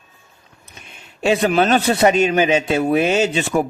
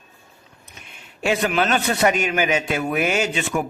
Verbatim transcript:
इस मनुष्य शरीर में रहते हुए जिसको